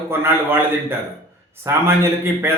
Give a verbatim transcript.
కొన్నాళ్ళు వాళ్ళు తింటారు. సామాన్యులకి పేద